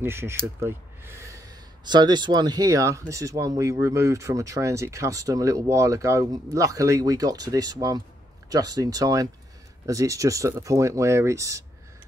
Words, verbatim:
ignition should be. So this one here, this is one we removed from a Transit Custom a little while ago. Luckily we got to this one just in time, as it's just at the point where it's